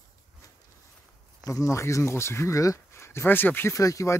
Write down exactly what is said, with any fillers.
Da sind noch riesengroße Hügel. Ich weiß nicht, ob hier vielleicht die weiter